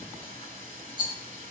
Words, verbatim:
(no speech)